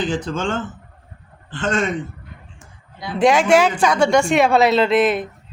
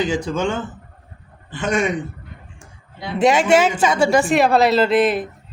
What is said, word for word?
গেছে বলো দেখ দেখ চাদরটা ছিঁড়ে ফেলাইলো রে।